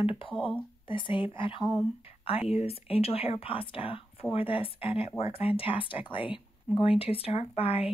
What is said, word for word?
to pull the save at home. I use Angel Hair Pasta for this and it works fantastically. I'm going to start by